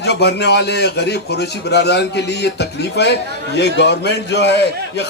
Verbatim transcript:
जो भरने वाले गरीब कुरैशी बिरादरान के लिए ये तकलीफ है, ये गवर्नमेंट जो है ये